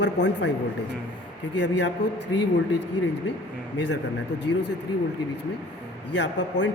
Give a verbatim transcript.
पर point five voltage, क्योंकि अभी आपको थ्री वोल्टेज की रेंज में मेज़र करना है, तो जीरो से थ्री वोल्ट के बीच में ये आपका पॉइंट